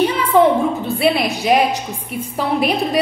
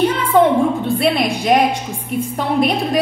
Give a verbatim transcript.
Em relação ao grupo dos energéticos que estão dentro